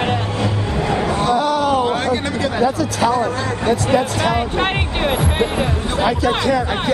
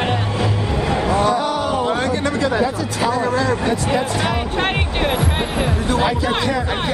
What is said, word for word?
Oh, let me get that. That's a talent. That's that's talent. Try to do it. Try to do it. I can't. I can't.